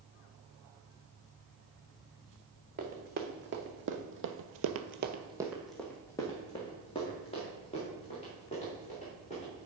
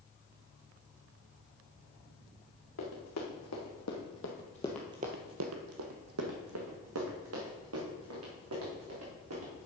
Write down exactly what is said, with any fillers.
(no speech)